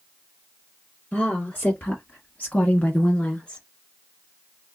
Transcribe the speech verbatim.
"Ah," said Puck, squatting by the windlass.